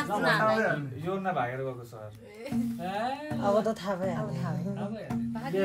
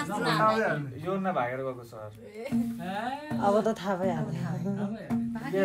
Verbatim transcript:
यो न भागेर गएको सर अब त थाहा भयो अब थाहा भयो